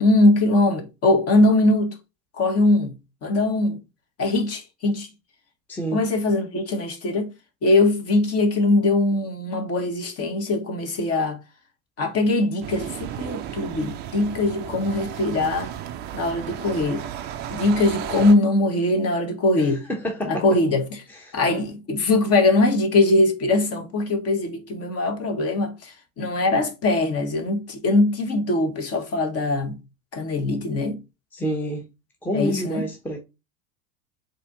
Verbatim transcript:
Um quilômetro. Ou anda um minuto, corre um, anda um. É hit, hit. Sim. Comecei fazendo hit na esteira. E aí eu vi que aquilo me deu um- uma boa resistência. Eu comecei a. a peguei dicas, eu fui pro YouTube. Dicas de como respirar na hora de correr. Dicas de como não morrer na hora de correr. Na corrida. Aí fui pegando umas dicas de respiração, porque eu percebi que o meu maior problema não era as pernas. Eu não, ti- eu não tive dor. O pessoal fala da canelite, né? Sim. É Comum isso, né? demais por aí.